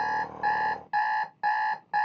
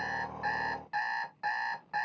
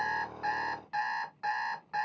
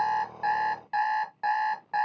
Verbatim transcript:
(no speech)